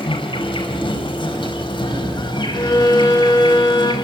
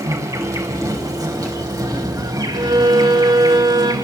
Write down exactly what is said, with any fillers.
(no speech)